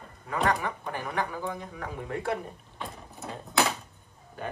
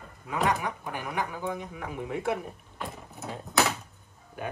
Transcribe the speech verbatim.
Nó nặng lắm, con này nó nặng nữa các bác nhé, nó nặng mười mấy cân đấy. Đấy.